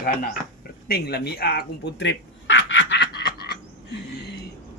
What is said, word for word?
Gana, perting lamia akong food trip.